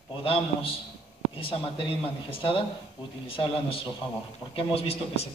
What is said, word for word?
podamos esa materia manifestada utilizarla a nuestro favor, porque hemos visto que se